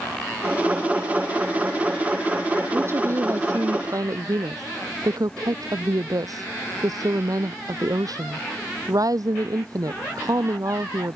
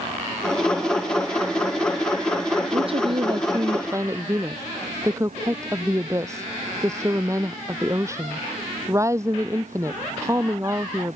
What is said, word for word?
Each of you has seen the planet Venus, the coquette of the abyss, the Philomena of the ocean, rise in the infinite, calming all here